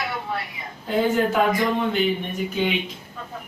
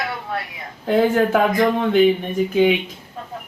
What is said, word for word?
এই যে তার জন্মদিন, এই যে কেক।